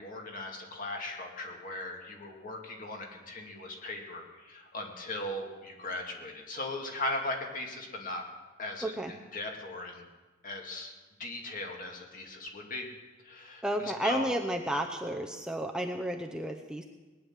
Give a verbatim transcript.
organized a class structure where you were working on a continuous paper until you graduated. So it was kind of like a thesis, but not as in Okay. in depth or in as detailed as a thesis would be. And Okay. I only so have my bachelor's, so I never had to do a thesis.